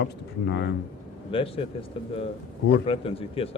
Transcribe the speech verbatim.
apstiprinājumu. Vērsieties tad uh, ar pretenziju tiesā?